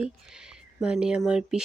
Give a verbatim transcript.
মানে আমার